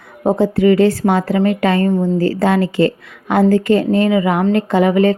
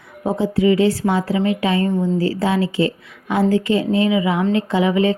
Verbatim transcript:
ఒక three days మాత్రమే time ఉంది దానికే. అందుకే నేను రామ్ని కలవలేక